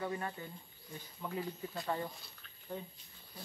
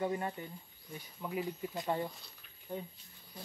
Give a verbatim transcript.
Gawin natin is magliligpit na tayo. Ayun.